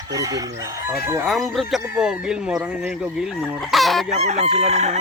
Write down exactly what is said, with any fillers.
Puro Gilmore. Opo, ang brood ko po, Gilmore. Ang ngayon ko, Gilmore. Lalagyan ko lang sila ng mga